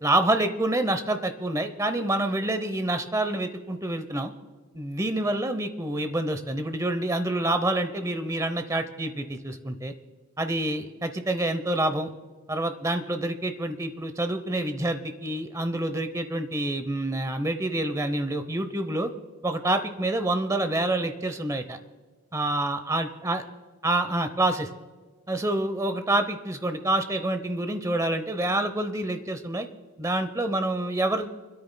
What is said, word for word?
లాభాలెక్కువున్నాయి, నష్టాలు తక్కువున్నాయి. కానీ మనం వెళ్ళేది ఈ నష్టాలను వెతుక్కుంటూ వెళ్తున్నాం. దీనివల్ల మీకు ఇబ్బందొస్తుంది. ఇప్పుడు చూడండి అందులో లాభాలంటే మీరు మీరన్న చాట్ జీపీటీ చూసుకుంటే, అది ఖచ్చితంగా ఎంతో లాభం. తర్వాత దాంట్లో దొరికేటువంటి ఇప్పుడు చదువుకునే విద్యార్థికి అందులో దొరికేటువంటి హ్మ్, ఆహ్, మెటీరియల్ గానివ్వండి, ఒక యూట్యూబ్‌లో ఒక టాపిక్ మీద వందల, వేల లెక్చర్స్ ఉన్నాయట. ఆహ్, ఆహ్, ఆహ్, ఆ! ఆ! క్లాసెస్. ఆహ్, సో, ఒక టాపిక్ తీసుకోండి. కాస్ట్ అకౌంటింగ్ గురించి చూడాలంటే వేల కొలది లెక్చర్స్ ఉన్నాయి. దాంట్లో మనం ఎవరు